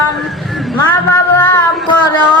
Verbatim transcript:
মা বাবা করে